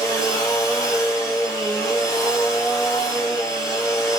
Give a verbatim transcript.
(no speech)